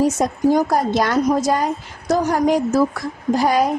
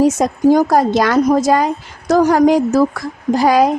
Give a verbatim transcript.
शक्तियों का ज्ञान हो जाए तो हमें दुख, भय,